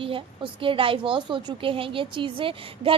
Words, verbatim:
है, उसके डाइवोर्स हो चुके हैं। ये चीज़ें घर